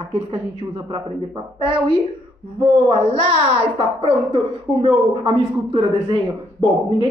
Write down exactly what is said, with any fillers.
aqueles que a gente usa para aprender papel e voa lá, está pronto o meu, a minha escultura, desenho. Bom, ninguém